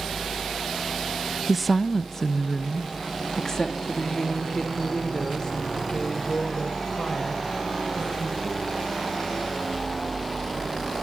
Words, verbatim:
The silence in the room, except for the new hidden windows and the wall of fire,